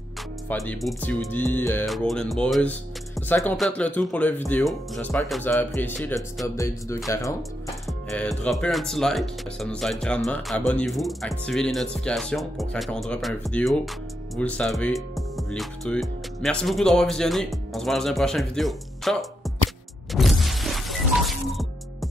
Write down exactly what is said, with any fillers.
faire des beaux petits hoodies euh, Rollin' Boys. Ça complète le tout pour la vidéo. J'espère que vous avez apprécié le petit update du deux quarante. Euh, droppez un petit like, ça nous aide grandement. Abonnez-vous, activez les notifications pour quand on drop une vidéo, vous le savez, vous l'écoutez. Merci beaucoup d'avoir visionné. On se voit dans une prochaine vidéo. Ciao!